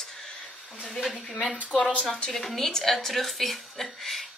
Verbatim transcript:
Want we willen die pimentkorrels natuurlijk niet uh, terugvinden